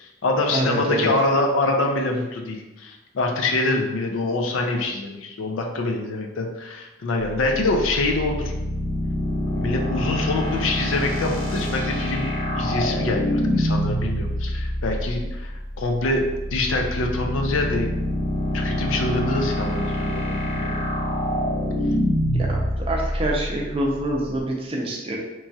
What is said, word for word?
Adam Evet, sinemadaki evet. arada, aradan bile mutlu değil. Artık şey dedim bile de o on saniye bir şey izlemek istiyor. on dakika bile izlemekten gına geldi. Belki de o şey de odur. Millet uzun soluklu bir şey izlemekten mutlu. Belki de film izleyesi mi gelmiyor artık insanlar bilmiyorum. Belki komple dijital platformdan ziyade tüketim çılgınlığı sinemada izliyorlar. Bilmiyorum. Ya artık her şey hızlı hızlı bitsin istiyorum.